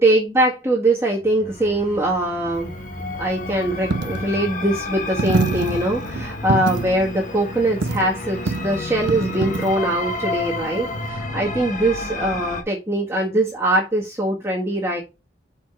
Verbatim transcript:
take back to this, I think same. Uh, I can re- relate this with the same thing, you know, uh, where the coconuts has it, the shell is being thrown out today, right? I think this uh, technique and this art is so trendy right